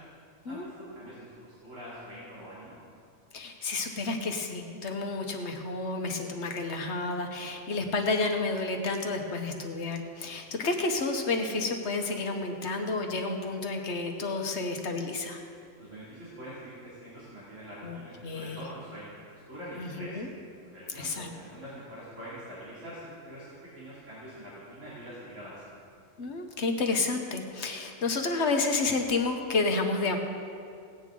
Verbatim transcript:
¿Mm? Cambios en tu postura, sonriendo o ánimo? Si supieras que sí, duermo mucho mejor, me siento más relajada y la espalda ya no me duele tanto después de estudiar. ¿Tú crees que esos beneficios pueden seguir aumentando o llega un punto en que todo se estabiliza? Los beneficios pueden seguir creciendo si mantienes la Ok. rutina, sobre todo con sueño, postura y estrés. Ujú. Con el tiempo, Exacto. algunas mejoras pueden estabilizarse, pero hacer pequeños cambios en la rutina ayuda a seguir avanzando. Mm, qué interesante. Nosotros a veces sí sentimos que dejamos de